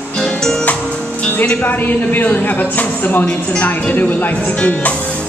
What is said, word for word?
Does anybody in the building have a testimony tonight that they would like to give?